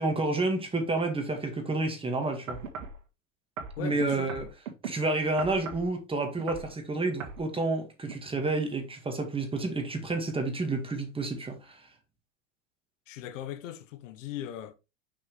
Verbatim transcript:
encore jeune, tu peux te permettre de faire quelques conneries, ce qui est normal, tu vois. Ouais, mais euh, tu vas arriver à un âge où tu n'auras plus le droit de faire ces conneries, donc autant que tu te réveilles et que tu fasses ça le plus vite possible et que tu prennes cette habitude le plus vite possible, tu vois. Je suis d'accord avec toi, surtout qu'on dit... Euh...